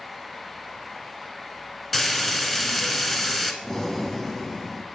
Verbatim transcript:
(no speech)